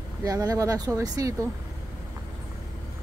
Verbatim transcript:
Diana le va a dar suavecito.